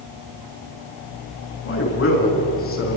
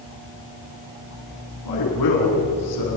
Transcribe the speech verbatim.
My will, said